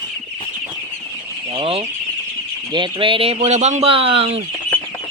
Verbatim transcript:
So, get ready for the bongbong.